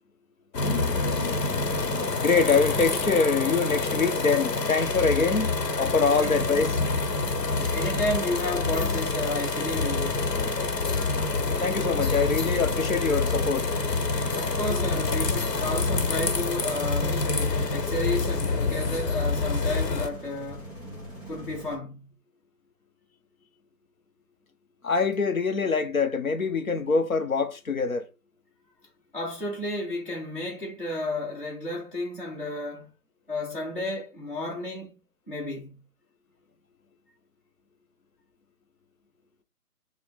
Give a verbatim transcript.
Great. I will text uh, you next week. Then thanks for again uh, for all the advice. Anytime you have got this, uh, I really thank you so much. I really appreciate your support. Of course, uh, we should also try to uh, exercise together uh, sometime that uh, could be fun. I'd really like that. Maybe we can go for walks together. Absolutely, we can make it uh, regular things and uh, uh, Sunday morning maybe.